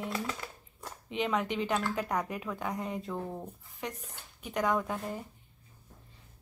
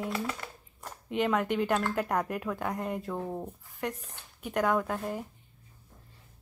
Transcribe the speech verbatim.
ये मल्टीविटामिन का टैबलेट होता है जो फिश की तरह होता है।